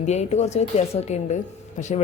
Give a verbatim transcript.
ഇന്ത്യയായിട്ട് കുറച്ച് വ്യത്യാസമൊക്കെ ഉണ്ട്. പക്ഷേ